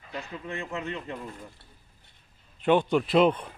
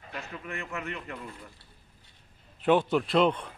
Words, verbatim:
Taşköprü'den yukarıda yok yalnız. Çoktur çok.